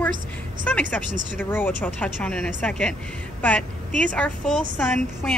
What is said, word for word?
course, some exceptions to the rule, which I'll touch on in a second, but these are full sun plant